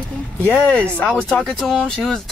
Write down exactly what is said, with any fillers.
Yes, I was talking to him. She was